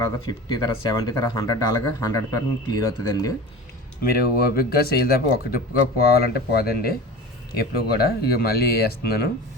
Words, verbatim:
తర్వాత ఫిఫ్టీ తర్వాత సెవెంటీ తర్వాత హండ్రెడ్ అలాగే హండ్రెడ్ పర్సెంట్ క్లియర్ అవుతుందండి. మీరు ఓపిక్గా సేల్ తప్ప ఒక ట్రిప్గా పోవాలంటే పోదండి. ఎప్పుడు కూడా ఇక మళ్ళీ వేస్తున్నాను.